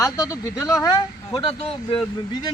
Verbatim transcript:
હાલ તો તું પીધેલો હે ખોટા તો બીજે